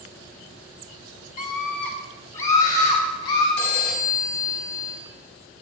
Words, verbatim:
(no speech)